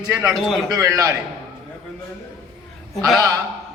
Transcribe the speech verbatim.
నడుచుకుంటూ వెళ్ళాలి. అలా